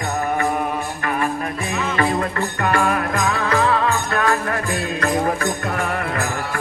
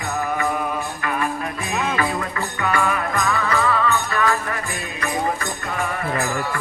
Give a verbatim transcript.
Dnyandev Tukaram Dnyandev Tukaram